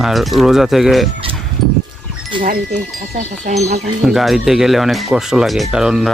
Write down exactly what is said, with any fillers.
আর রোজা থেকে গাড়িতে গেলে অনেক কষ্ট লাগে, কারণ